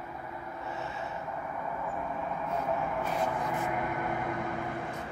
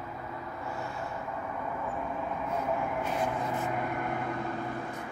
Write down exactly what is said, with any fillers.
(no speech)